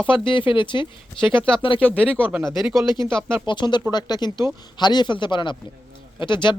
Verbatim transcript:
Offer দিয়ে ফেলেছি, সেক্ষেত্রে আপনারা কেউ দেরি করবেন না। দেরি করলে কিন্তু আপনার পছন্দের প্রোডাক্টটা কিন্তু হারিয়ে ফেলতে পারেন আপনি। এটা জেড